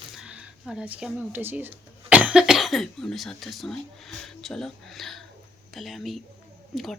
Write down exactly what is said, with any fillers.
আর আজকে আমি উঠেছি পৌনে সাতটার সময়। চলো তাহলে আমি